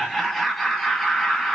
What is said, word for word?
(no speech)